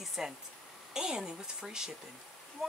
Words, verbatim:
cents, and it was free shipping.